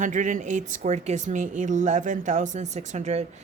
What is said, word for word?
one hundred eight squared gives me eleven thousand six hundred